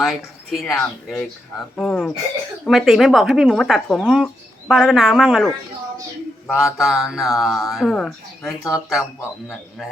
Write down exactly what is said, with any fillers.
ไปที่หลังเลยครับอืมทำไมตีไม่บอกให้พี่หมูมาตัดผมป้ารัตนามั่งอะลูกป้ารัตนาไม่ชอบแต่งผมเหมือน